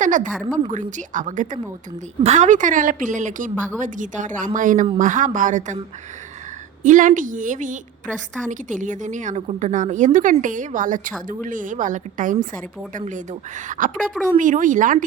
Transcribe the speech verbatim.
తన ధర్మం గురించి అవగతమవుతుంది. భావితరాల పిల్లలకి భగవద్గీత, రామాయణం, మహాభారతం ఇలాంటి ఏవి ప్రస్తుతానికి తెలియదని అనుకుంటున్నాను. ఎందుకంటే వాళ్ళ చదువులే వాళ్ళకి టైం సరిపోవటం లేదు. అప్పుడప్పుడు మీరు ఇలాంటి